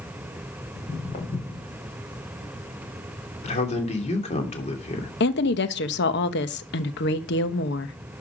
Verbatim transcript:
How then do you come to live here? Anthony Dexter saw all this and a great deal more.